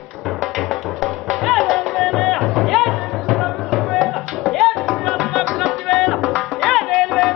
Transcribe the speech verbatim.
(no speech)